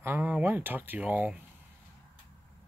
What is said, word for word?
Uh, I wanted to talk to you all.